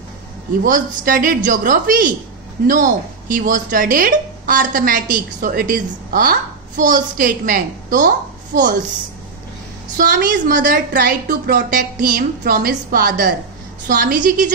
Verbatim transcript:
He was studied geography? No, he was studied arithmetic. So it is a false statement. So false. Swami's mother tried to protect him from his father. Swami ji की